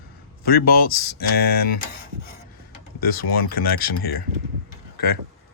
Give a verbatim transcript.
three bolts and this one connection here, okay?